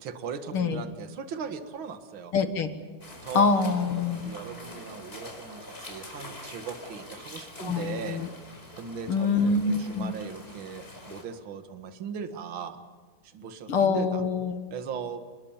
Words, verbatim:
제 네. 거래처분들한테 솔직하게 털어놨어요. 네네. "저 이 어. 여러분들이랑 우연히 같이 한 즐겁게 이제 하고 어. 싶은데 근데 저는 이렇게 음. 주말에 이렇게 못 해서 정말 힘들다. 시 못 쉬어서 힘들다." 어. 그래서